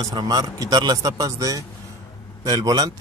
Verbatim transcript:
desarmar, quitar las tapas de, del volante.